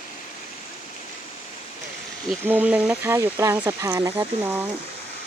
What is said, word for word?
อีกมุมหนึ่งนะคะอยู่กลางสะพานนะคะพี่น้อง